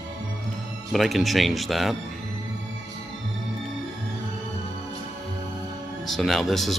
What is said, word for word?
But I can change that. So now this is